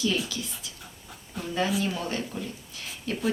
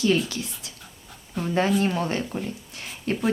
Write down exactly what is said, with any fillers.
кількість в даній молекулі. І